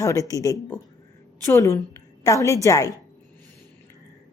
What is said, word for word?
যথারীতি দেখব। চলুন তাহলে যাই।